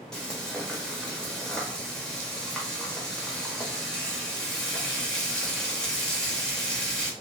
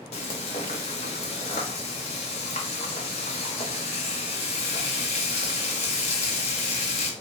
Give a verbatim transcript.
(no speech)